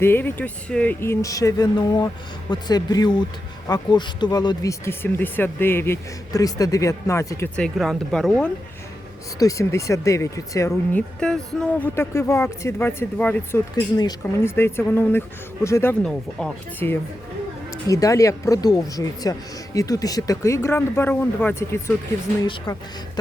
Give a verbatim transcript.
дев'ять ось інше вино, оце Брют, а коштувало двісті сімдесят дев'ять, триста дев'ятнадцять оцей Гранд Барон, сто сімдесят дев'ять оцей Рунітте, знову таки в акції, двадцять два відсотки знижка. Мені здається, воно у них вже давно в акції. І далі як продовжується. І тут ще такий Гранд Барон, двадцять відсотків знижка.